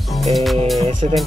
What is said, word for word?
eh, setenta